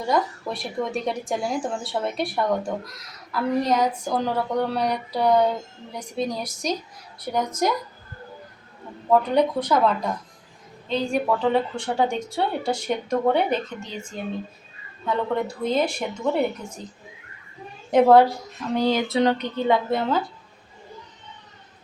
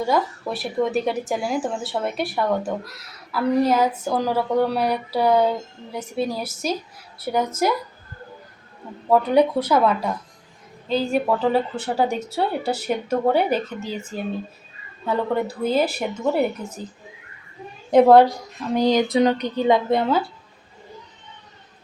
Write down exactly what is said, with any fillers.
বৈশাখী অধিকারী চ্যানেলে তোমাদের সবাইকে স্বাগত। আমি আজ অন্য রকমের একটা রেসিপি নিয়ে এসেছি, সেটা হচ্ছে পটলের খোসা বাটা। এই যে পটলের খোসাটা দেখছো, এটা সেদ্ধ করে রেখে দিয়েছি, আমি ভালো করে ধুয়ে সেদ্ধ করে রেখেছি। এবার আমি এর জন্য কি কি লাগবে, আমার